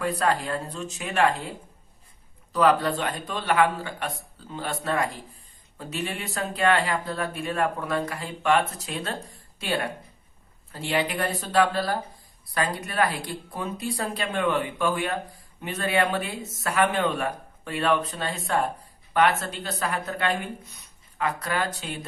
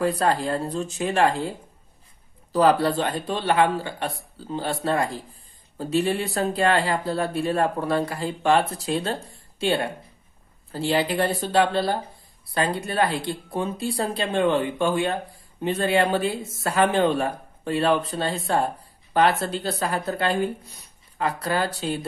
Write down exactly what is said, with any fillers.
पैसा आहे आणि जो छेद आहे तो आपला जो आहे तो लहान असणार आहे. दिलेली संख्या आहे आपल्याला दिलेला अपूर्णांक आहे पाच छेद तेरा. आणि या ठिकाणी सुद्धा आपल्याला सांगितलेलं आहे की कोणती संख्या मिळवावी. पाहूया, मी जर यामध्ये सहा मिळवला, पहिला ऑप्शन आहे सहा, पाच अधिक सहा तर काय होईल अकरा छेद